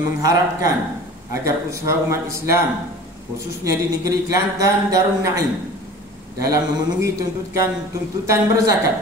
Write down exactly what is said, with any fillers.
mengharapkan agar usaha umat Islam khususnya di negeri Kelantan Darun Naim dalam memenuhi tuntutan tuntutan berzakat